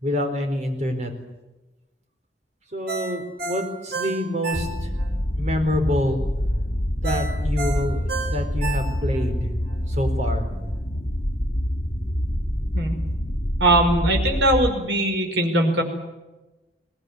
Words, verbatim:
without any internet. So, what's the most memorable that you that you have played so far? Hmm. Um, I think that would be Kingdom Come.